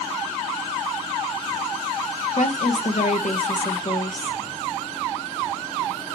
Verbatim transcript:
Breath is the very basis of voice.